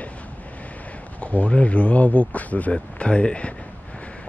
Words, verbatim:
これルアーボックス絶対